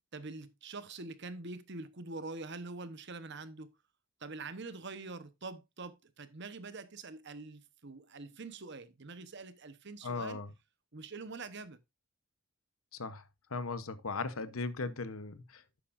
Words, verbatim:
طب الشخص اللي كان بيكتب الكود ورايا هل هو المشكلة من عنده؟ طب العميل اتغيّر، طب، طب، فدماغي بدأت تسأل ألف وألفين سؤال، دماغي سألت ألفين سؤال آه. ومش لاقي لهم ولا إجابة. صح، فاهم قصدك، وعارف قد إيه بجد ال